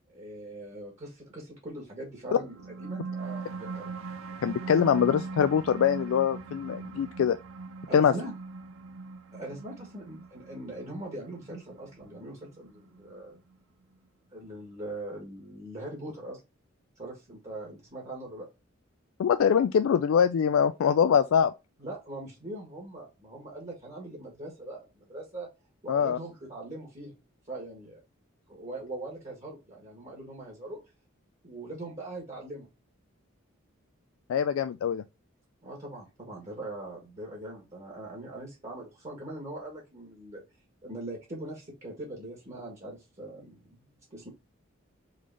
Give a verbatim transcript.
آآ قصة قصة كل الحاجات دي فعلًا القديمة بتبقى جامدة أوي. كان بيتكلم عن مدرسة هاري بوتر باين اللي هو فيلم جديد كده، أنا بيتكلم عن س سمعت أنا سمعت أصلًا إن إن إن هُم بيعملوا مسلسل أصلًا، بيعملوا مسلسل لل لل لهاري بوتر أصلًا، مش عارف أنت أنت سمعت عنه والّا لأ؟ هُم تقريبًا كبروا دلوقتي ما الموضوع بقى صعب. لأ، ما هو مش ليهم هم، ما هم قال لك هنعمل للمدرسة بقى، مدرسة آه. وأولادهم بيتعلموا فيها، فيعني و وقال لك هيظهروا، يعني يعني هم قالوا إن هم هيظهروا وولادهم بقى هيتعلموا. هيبقى جامد أوي ده. آه طبعًا، طبعًا ده هيبقى ده هيبقى جامد، ده أنا أنا أنا نفسي يتعمل، وخصوصًا كمان إن هو قال لك إن ال إن اللي هيكتبه نفس الكاتبة اللي هي اسمها مش عارف اس اسم